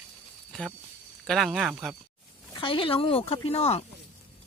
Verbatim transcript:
ครับกำลังงามครับใครให้เรางูครับพี่น้อง